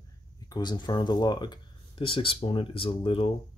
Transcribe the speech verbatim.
it goes in front of the log. This exponent is a little